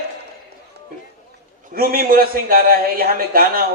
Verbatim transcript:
रूमी मुरसिंग गा रहा है, यहाँ में गाना हो